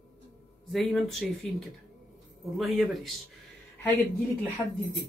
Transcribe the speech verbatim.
زي ما انتوا شايفين كده، والله يا بلاش حاجه تجيلك لحد البيت.